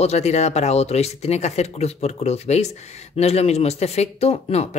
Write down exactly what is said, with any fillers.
otra tirada para otro y se tiene que hacer cruz por cruz, ¿veis? No es lo mismo este efecto, no,